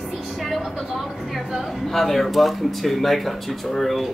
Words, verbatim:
See Shadow of the Law with Claire Beau. Hi there, welcome to makeup tutorial